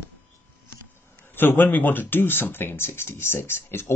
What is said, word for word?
So when we want to do something in sixty-six, it's